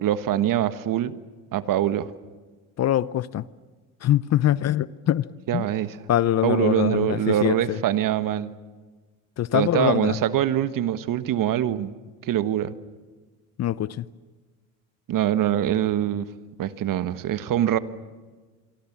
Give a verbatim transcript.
lo faneaba full a Paulo. Paulo Costa. Ya esa. Paulo, Paulo lo, lo, lo, lo re faneaba mal. Cuando, estaba, cuando sacó el último, su último álbum, qué locura. No lo escuché. No, no, el... Es que no, no sé. Home Run.